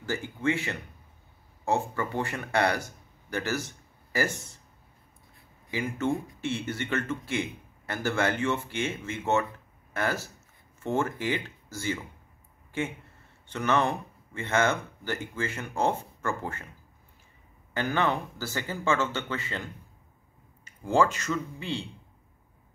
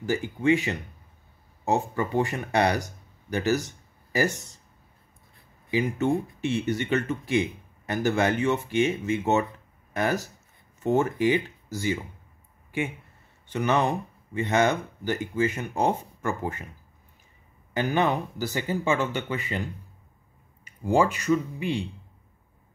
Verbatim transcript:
the equation of proportion as, that is S into T is equal to K, and the value of K we got as four eighty. Okay, so now we have the equation of proportion. And now the second part of the question, what should be